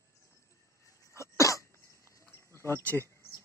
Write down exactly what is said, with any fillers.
अच्छे